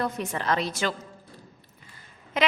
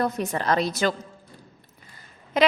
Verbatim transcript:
Officer അറിയിച്ചു.